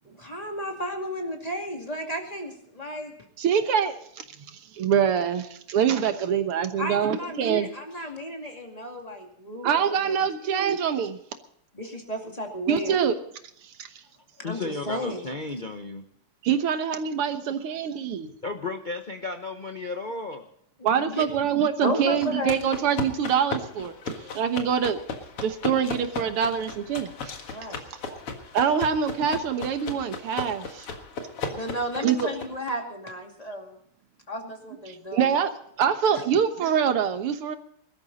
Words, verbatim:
How am I following the page? Like, I can't, like... She can't... Bruh, let me back up this one. I can go. I'm not meaning it in no, like, rules. I don't got no change on me. Disrespectful type of way. You too. You said you don't got no change on you. He trying to have me buy some candy. Your broke ass ain't got no money at all. Why the fuck would I want some candy they ain't gonna charge me two dollars for? So I can go to the store and get it for a dollar and some change. I don't have no cash on me. They be wanting cash. So no, let me tell you what happened, now. So I was messing with this dude. Now, I, I feel you for real though. You for real.